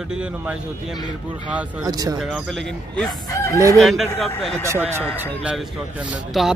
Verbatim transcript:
छोटी जो नुमाइश होती है मीरपुर खास और अच्छा जगहों पे, लेकिन इस स्टैंडर्ड का पहली दफा लाइव स्टॉक के अंदर। तो आप